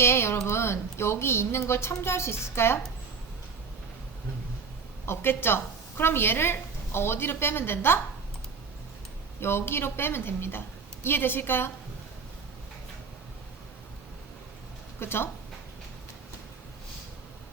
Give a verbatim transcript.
예, 여러분 여기 있는 걸 참조할 수 있을까요? 없겠죠? 그럼 얘를 어디로 빼면 된다? 여기로 빼면 됩니다. 이해되실까요? 그쵸?